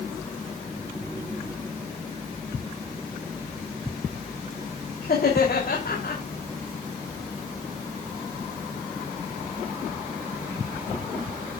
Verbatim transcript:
(no speech)